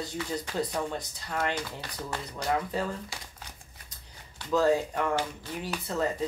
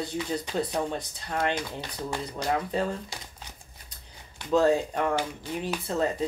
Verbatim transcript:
You just put so much time into it is what I'm feeling. But um, you need to let this